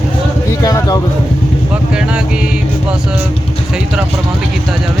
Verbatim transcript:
ਕੀ ਕਹਿਣਾ ਚਾਹੋਗੇ? ਬਸ ਕਹਿਣਾ ਕਿ ਬਸ ਸਹੀ ਤਰ੍ਹਾਂ ਪ੍ਰਬੰਧ ਕੀਤਾ ਜਾਵੇ।